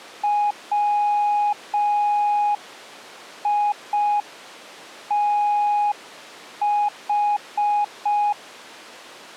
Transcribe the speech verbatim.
(no speech)